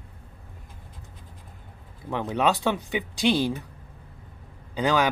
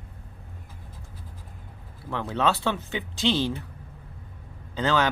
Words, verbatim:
Come on, we lost on fifteen, and now I